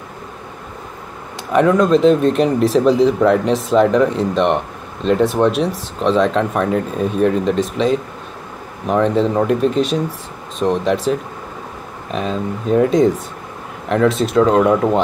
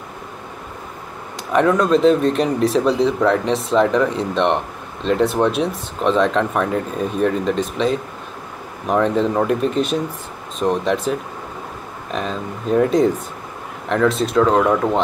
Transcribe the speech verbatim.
I don't know whether we can disable this brightness slider in the latest versions, because I can't find it here in the display nor in the notifications. So that's it, and here it is, Android six point zero point one.